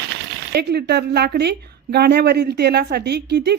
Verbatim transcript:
एक लिटर लाकडी घाण्यावरील तेलासाठी किती